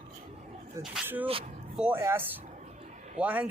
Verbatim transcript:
The two four S one hundred